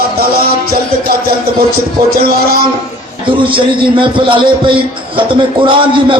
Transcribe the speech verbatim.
ताला जल्द का जल्द मुर्शिद पहुंचण वारा गुरु शरीफ जी महफिल हले पई खत्म कुरान जी